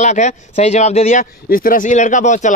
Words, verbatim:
है, सही जवाब दे दिया। इस तरह से ये लड़का बहुत चला